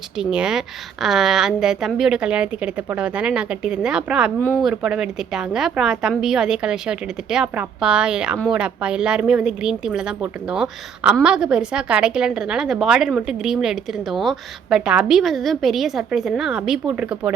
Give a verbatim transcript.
வச்சிட்டிங்க. அந்த தம்பியோட கல்யாணத்துக்கு எடுத்த புடவை தானே நான் கட்டியிருந்தேன். அப்புறம் அம்மும் ஒரு புடவை எடுத்துட்டாங்க. அப்புறம் தம்பியும் அதே கலர் ஷர்ட் எடுத்துகிட்டு, அப்புறம் அப்பா அம்மாவோட அப்பா எல்லாருமே வந்து க்ரீன் தீமில் தான் போட்டிருந்தோம். அம்மாவுக்கு பெருசாக கிடைக்கலன்றதுனால அந்த பார்டர் மட்டும் க்ரீனில் எடுத்திருந்தோம். பட் அபி வந்ததும் பெரிய சர்ப்ரைஸ் என்னன்னா, அபி போட்டிருக்க புடவை